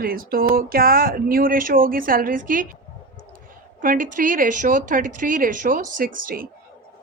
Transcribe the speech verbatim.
Salaries, तो क्या new ratio होगी सैलरीज की twenty three ratio thirty three ratio sixty.